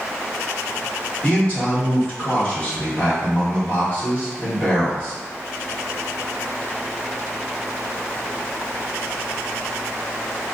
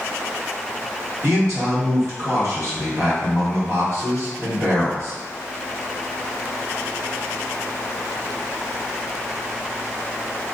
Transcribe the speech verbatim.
He and Tom moved cautiously back among the boxes and barrels.